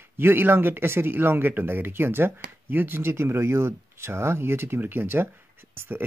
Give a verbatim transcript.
यो elongate यसरी elongate हुँदाखेरि के हुन्छ यो जुन चाहिँ तिम्रो यो छ यो चाहिँ तिम्रो के हुन्छ यस्तो